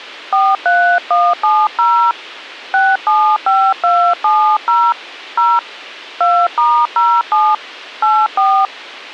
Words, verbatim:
(no speech)